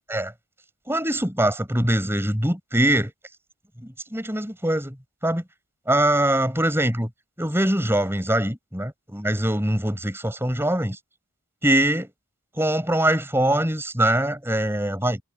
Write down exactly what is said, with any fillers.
É. Quando isso passa para o desejo do ter, é basicamente a mesma coisa, sabe? Ah, por exemplo, eu vejo jovens aí, né? Mas eu não vou dizer que só são jovens, que compram iPhones, né? É, vai.